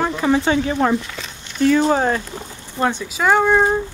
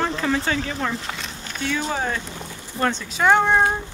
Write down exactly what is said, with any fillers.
Come on, come inside and get warm. Do you uh, want to take a shower?